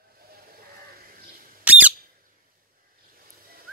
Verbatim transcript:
(no speech)